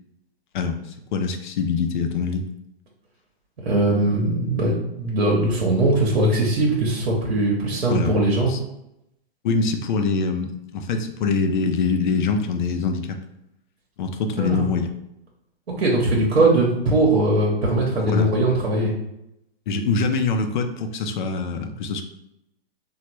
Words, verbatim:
Alors, c'est quoi l'accessibilité à ton avis? Euh, bah, de, de son nom, que ce soit accessible, que ce soit plus, plus simple Voilà. pour les gens. Oui, mais c'est pour les, euh, en fait, c'est pour les, les, les- les gens qui ont des handicaps, entre autres les Ah, non-voyants. ok, donc tu fais du code pour euh, permettre à des Voilà. non-voyants de travailler. J- Ou j'améliore le code pour que ça soit, que ça soit